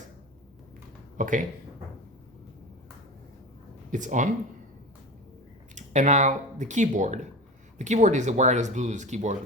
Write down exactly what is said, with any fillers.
Okay, it's on. And now the keyboard. The keyboard is a wireless Bluetooth keyboard.